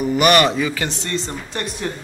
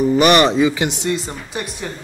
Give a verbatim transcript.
Allah, you can see some textured